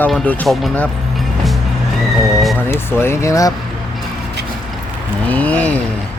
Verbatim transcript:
เรามาดูชมกันนะครับโอ้โหคันนี้สวยจริงๆนะครับนี่